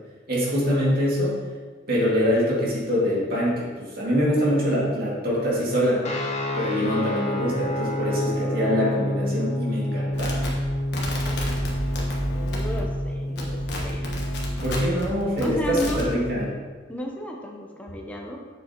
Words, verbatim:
Es justamente eso, pero le da el toquecito del pan, que pues a mí me gusta mucho la, la torta así sola, pero el limón también me gusta, entonces por eso es que hacía la combinación y me encantaba. No lo sé, no lo sé. ¿Por qué no? O sea, está no, súper rica. No suena tan descabellado.